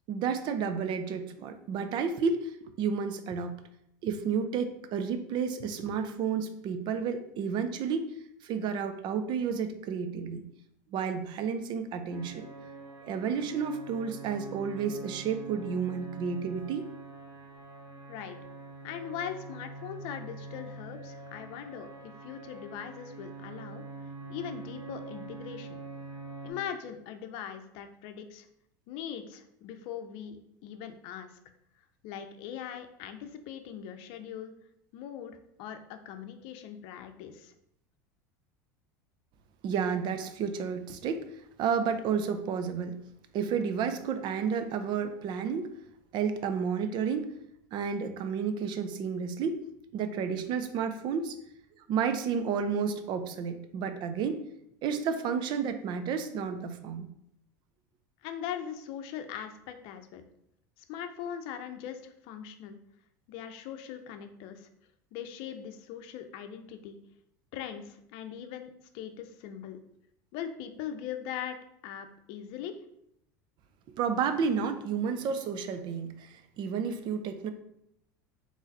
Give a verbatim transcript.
That's the double-edged sword. But I feel humans adopt. If new tech replace smartphones, people will eventually figure out how to use it creatively while balancing attention. Evolution of tools has always shaped human creativity. Right. And while smartphones are digital hubs, I wonder if future devices will allow even deeper integration. Imagine a device that predicts needs before we even ask, like A I anticipating your schedule, mood, or a communication priorities. Yeah, that's futuristic, uh, but also possible. If a device could handle our planning, health uh, monitoring, and communication seamlessly, the traditional smartphones might seem almost obsolete. But again, it's the function that matters, not the form. And there's the social aspect as well. Smartphones aren't just functional, they are social connectors. They shape the social identity, trends, and even status symbol. Will people give that up easily? Probably not. Humans are social being. Even if new technology